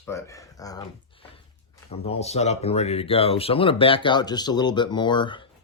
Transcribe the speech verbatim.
but um, I'm all set up and ready to go. So I'm gonna back out just a little bit more